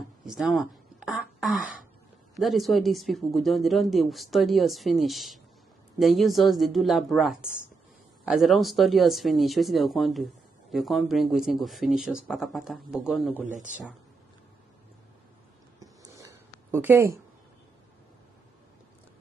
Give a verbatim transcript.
Is that one? Ah ah. That is why these people go down. They don't they study us finish. Then use us. They do lab rats. As they don't study us finish, what they can't do? They can't bring waiting go finish us pata pata. But God no go let sha. Okay.